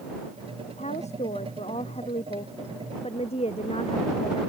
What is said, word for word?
The palace doors were all heavily bolted, but Medea did not have to